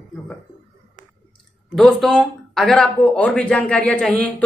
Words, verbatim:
दोस्तों अगर आपको और भी जानकारियां चाहिए तो